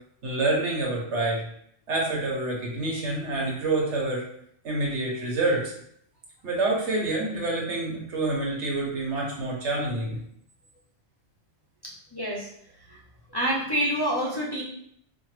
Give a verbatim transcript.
learning over pride, effort over recognition, and growth over immediate results. Without failure, developing true humility would be much more challenging. Yes, and failure also